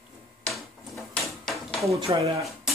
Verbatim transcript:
We'll try that.